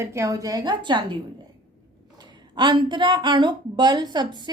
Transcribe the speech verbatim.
क्या हो जाएगा, चांदी हो जाएगा। अंतराणुक बल सबसे